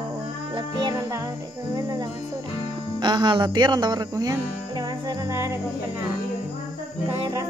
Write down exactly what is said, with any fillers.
La tierra andaba recogiendo la basura. Ajá, la tierra andaba recogiendo. La basura andaba recogiendo con el rastro.